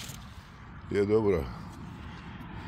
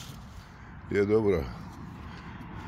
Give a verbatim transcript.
Je dobro.